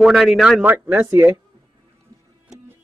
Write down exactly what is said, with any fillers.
four ninety-nine, Mark Messier.